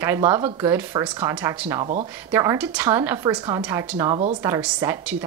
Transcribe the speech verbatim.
I love a good first contact novel. There aren't a ton of first contact novels that are set two